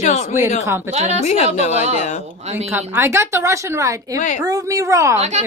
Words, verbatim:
just we incompetent. We have no below. idea. I mean, I got the Russian right. Wait, Prove me wrong.